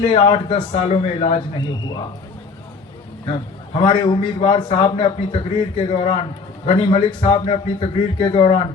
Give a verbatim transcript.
पिछले आठ दस सालों में इलाज नहीं हुआ। हमारे उम्मीदवार साहब ने अपनी तकरीर के दौरान, गनी मलिक साहब ने अपनी तकरीर के दौरान